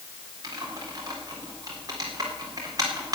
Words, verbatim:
(no speech)